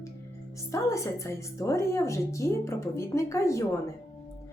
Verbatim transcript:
Сталася ця історія в житті проповідника Йони.